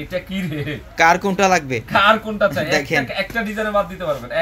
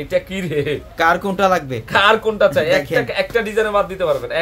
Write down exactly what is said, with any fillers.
এটা কি রে, কার কোনটা লাগবে, কার কোনটা চাই, একটা একটা ডিজাইনে বাদ দিতে পারবেন।